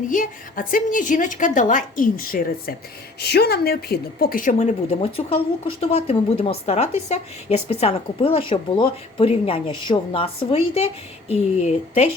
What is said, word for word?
Є, а це мені жіночка дала інший рецепт. Що нам необхідно? Поки що ми не будемо цю халву коштувати, ми будемо старатися. Я спеціально купила, щоб було порівняння, що в нас вийде і те,